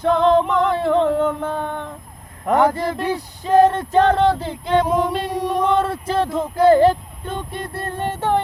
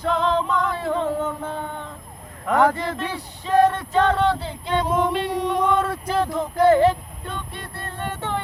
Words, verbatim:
সময় হলো না, আজ বিশ্বের চারদিকে মুমিন মরছে ধোকে, একটু কি দিলে